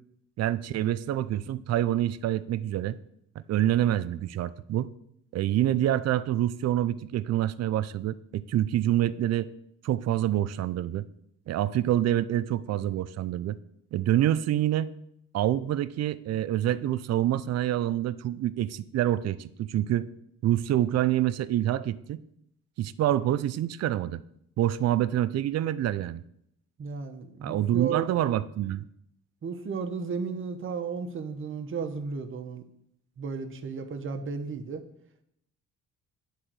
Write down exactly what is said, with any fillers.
Yani çevresine bakıyorsun, Tayvan'ı işgal etmek üzere. Yani önlenemez bir güç artık bu. E, yine diğer tarafta Rusya ona bir tık yakınlaşmaya başladı. E, Türkiye Cumhuriyetleri çok fazla borçlandırdı. E, Afrikalı devletleri çok fazla borçlandırdı. E, dönüyorsun yine Avrupa'daki e, özellikle bu savunma sanayi alanında çok büyük eksiklikler ortaya çıktı. Çünkü Rusya Ukrayna'yı mesela ilhak etti. Hiçbir Avrupalı sesini çıkaramadı. Boş muhabbetten öteye gidemediler yani. Yani Ha, o Rusya durumlar da var baktığında. Rusya orada zeminini ta on seneden önce hazırlıyordu onun böyle bir şey yapacağı belliydi.